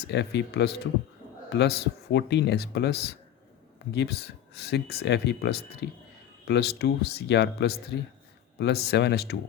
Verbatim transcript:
Fe plus two plus fourteen H plus gives six Fe plus three plus two Cr plus three plus seven H two O.